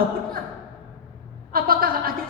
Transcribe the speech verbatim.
Apakah adil